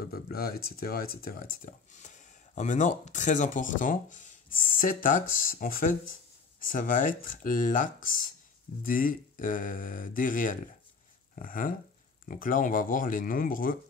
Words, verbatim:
blablabla, et cetera, et cetera, et cetera. Alors maintenant, très important, cet axe, en fait, ça va être l'axe des, euh, des réels. Uh-huh. Donc là, on va voir les nombres